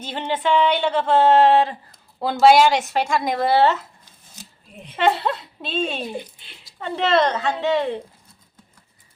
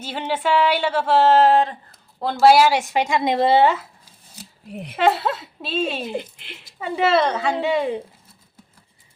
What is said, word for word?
दिहुननोसै लोगोफोर अनबाय आरो सिफायथारनोबो नि हानदो हानदो